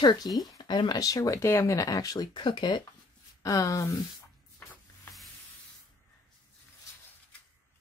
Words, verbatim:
turkey. I'm not sure what day I'm going to actually cook it. Um,